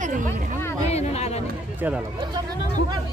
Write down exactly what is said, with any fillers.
Ngayon na naalala niya. Kaya